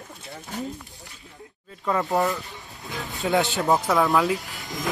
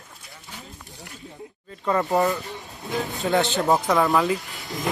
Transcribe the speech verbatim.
Wait করার পর চলে আসছে বক্সওয়ালার মালিক।